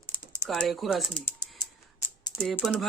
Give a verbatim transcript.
काळे खुरासणी ते पण